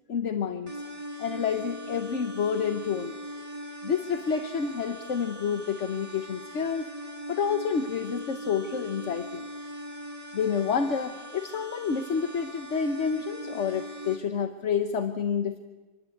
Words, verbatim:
in their minds, analyzing every word and tone. This reflection helps them improve their communication skills but also increases their social anxiety. They may wonder if someone misinterpreted their intentions or if they should have phrased something differently.